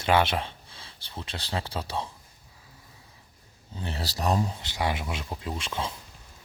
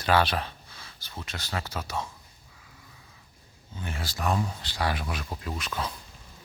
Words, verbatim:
Straże współczesne, kto to? Nie znam. Myślałem, że może popiełuszko.